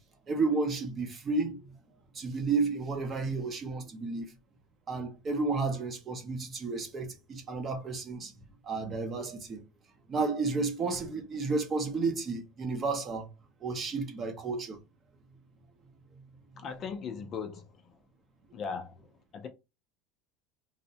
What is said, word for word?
Everyone should be free to believe in whatever he or she wants to believe, and everyone has the responsibility to respect each another person's uh, diversity. Now, is responsibility is responsibility universal or shaped by culture? I think it's both. Yeah, I think